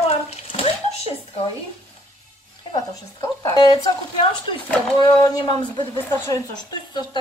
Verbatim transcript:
No i to wszystko. I chyba to wszystko. Tak. Co kupiłam? Sztućce, bo nie mam zbyt wystarczająco sztućców.